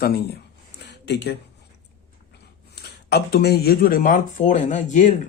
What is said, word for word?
सकता नहीं है, ठीक है। अब तुम्हें ये जो रिमार्क फोर है ना, ये